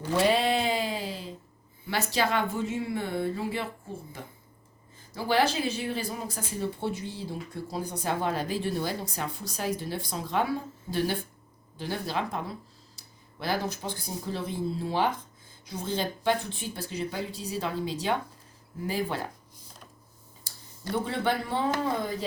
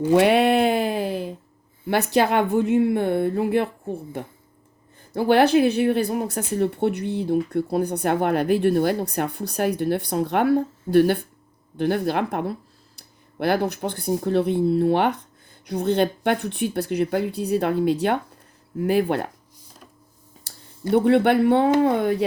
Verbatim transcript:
Ouais. Mascara volume euh, longueur courbe. Donc voilà, j'ai eu raison. Donc ça, c'est le produit donc euh, qu'on est censé avoir la veille de Noël. Donc c'est un full size de neuf cents grammes. De neuf, de neuf grammes, pardon. Voilà, donc je pense que c'est une coloris noire. Je n'ouvrirai pas tout de suite parce que je ne vais pas l'utiliser dans l'immédiat. Mais voilà. Donc globalement, il euh, y a